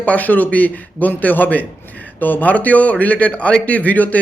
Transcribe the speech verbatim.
পাঁচশো রুপি গুনতে হবে। তো ভারতীয় রিলেটেড আরেকটি ভিডিওতে